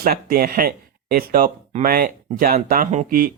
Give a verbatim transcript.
सकते हैं। स्टॉप, मैं जानता हूं कि